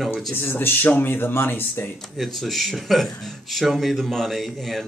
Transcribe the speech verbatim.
No, it's this is the show me the money state. It's a sh show me the money, and